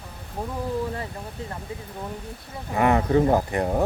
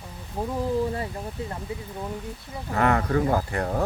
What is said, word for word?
어, 도로나 이런 것들이 남들이 들어오는 게 싫어서. 아, 그런 것 같아요.